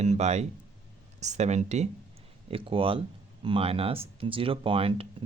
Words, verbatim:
ten by seventy equal minus zero point